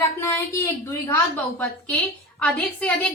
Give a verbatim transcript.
रखना है कि एक द्विघात बहुपद के अधिक से अधिक